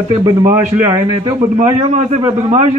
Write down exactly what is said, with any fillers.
बदमाश ले आए ने तो बदमाश वास्ते बदमाश